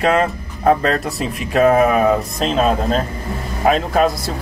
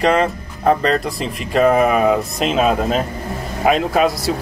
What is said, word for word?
fica aberto assim, fica sem nada, né? Aí no caso, se o